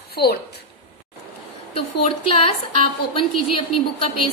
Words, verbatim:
Fourth. तो fourth class आप open कीजिए अपनी बुक का पेज